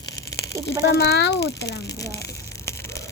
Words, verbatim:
இப்போ மாவு ஊற்றலாம்.